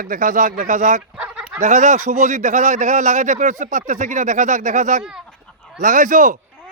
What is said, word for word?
দেখা যাক দেখা যাক দেখা যাক শুভজিৎ দেখা যাক দেখা যাক লাগাইতে পারতেছে কিনা দেখা যাক দেখা যাক লাগাইছো